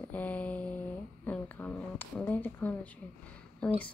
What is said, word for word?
a uncommon. They decline the trade. At least